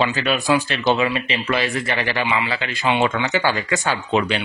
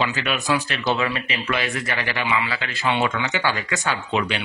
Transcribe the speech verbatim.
Confederation state government এমপ্লয়িজের যারা যারা মামলাকারী সংগঠন আছে তাদেরকে সার্ভ করবেন।